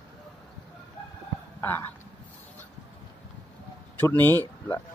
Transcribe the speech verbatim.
อ่าชุดนี้